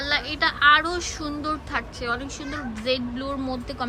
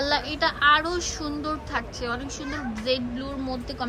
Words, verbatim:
এটা আরো সুন্দর থাকছে, অনেক সুন্দর জেড ব্লুর মধ্যে